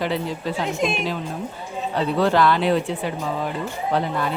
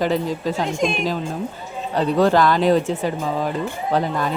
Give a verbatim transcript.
అని చెప్పేసి అనుకుంటూనే ఉన్నాం. అదిగో రానే వచ్చేసాడు మా వాడు వాళ్ళ నాని